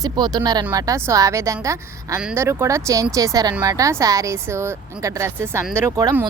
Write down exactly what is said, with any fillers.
పోతున్నారనమాట. So ఆ విధంగా అందరూ కూడా చేంజ్ చేశారనమాట శారీస్ ఇంకా డ్రెస్సెస్ అందరూ కూడా